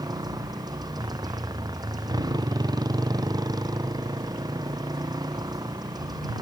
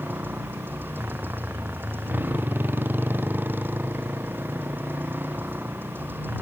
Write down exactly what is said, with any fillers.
(no speech)